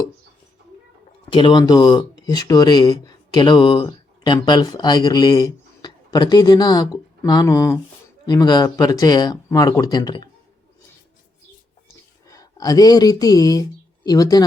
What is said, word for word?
ಕೆಲವೊಂದು ಹಿಸ್ಟೋರಿ, ಕೆಲವು ಟೆಂಪಲ್ಸ್ ಆಗಿರಲಿ, ಪ್ರತಿದಿನ ನಾನು ನಿಮಗೆ ಪರಿಚಯ ಮಾಡಿಕೊಡ್ತೀನಿ ರೀ. ಅದೇ ರೀತಿ ಇವತ್ತಿನ